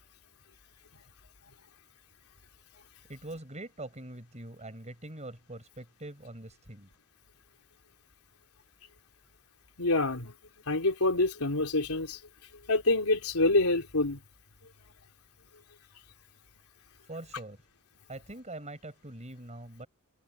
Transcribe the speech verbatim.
It was great talking with you and getting your perspective on this thing. Yeah, thank you for these conversations. I think it's really helpful. For sure. I think I might have to leave now, but